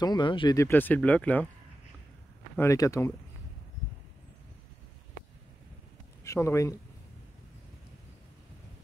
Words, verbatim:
Tombe, hein, j'ai déplacé le bloc là. Ah, l'hécatombe. Champ de ruines.